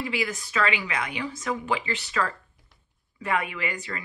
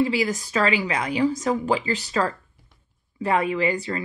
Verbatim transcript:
to be the starting value. So what your start value is, your